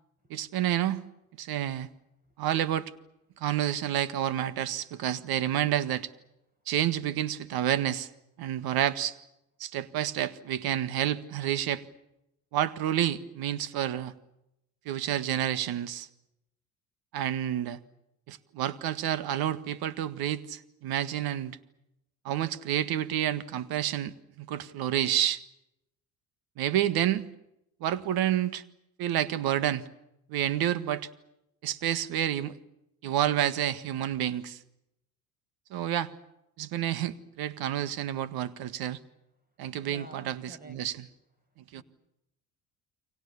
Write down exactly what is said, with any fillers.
It's been, you know, it's a all about conversation like our matters because they remind us that change begins with awareness and perhaps step by step we can help reshape what truly means for uh, future generations. And if work culture allowed people to breathe, imagine, and how much creativity and compassion could flourish. Maybe then work wouldn't feel like a burden we endure, but a space where you evolve as a human beings. So yeah, it's been a great conversation about work culture. Thank you being part Yeah, of this correct. conversation. Thank you.